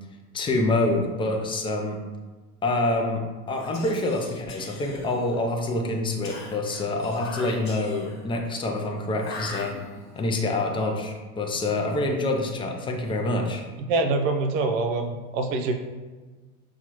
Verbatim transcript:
to Moog, but um, um, I, I'm pretty sure that's the case. I think I'll I'll have to look into it, but uh, I'll have to let you know next time if I'm correct, because uh, I need to get out of Dodge. But uh, I've really enjoyed this chat. Thank you very much. Yeah, no problem at all. I'll um, I'll speak to you.